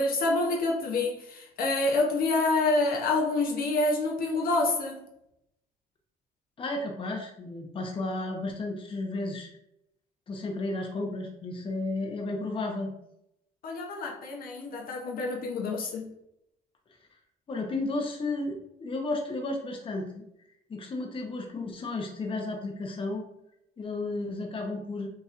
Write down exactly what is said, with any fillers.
Sabe onde é que eu te vi? Uh, eu te vi há alguns dias no Pingo Doce. Ah, é capaz. Passo lá bastantes vezes. Estou sempre a ir às compras, por isso é, é bem provável. Olha, vale a pena ainda estar a comprar no Pingo Doce. Olha, o Pingo Doce eu gosto, eu gosto bastante e costuma ter boas promoções se tiveres a aplicação. Eles acabam por